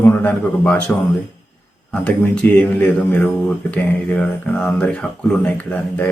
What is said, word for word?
ఉండడానికి ఒక భాష ఉంది, అంతకుమించి ఏమీ లేదు. మీరు ఊరికే ఇది అందరికి హక్కులు ఉన్నాయి ఇక్కడ అని